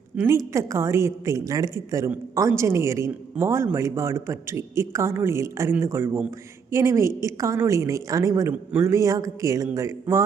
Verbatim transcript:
நினைத்த காரியத்தை நடத்தி தரும் ஆஞ்சநேயரின் வாள் வழிபாடு பற்றி இக்காணொளியில் அறிந்து கொள்வோம். எனவே இக்காணொளியினை அனைவரும் முழுமையாக கேளுங்கள்.